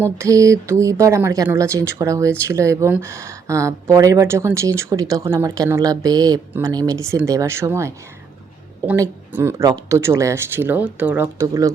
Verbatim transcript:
মধ্যে দুইবার আমার ক্যানোলা চেঞ্জ করা হয়েছিল এবং পরের বার যখন চেঞ্জ করি তখন আমার ক্যানোলা বেয়ে মানে মেডিসিন দেওয়ার সময় অনেক রক্ত চলে আসছিল। তো রক্তগুলো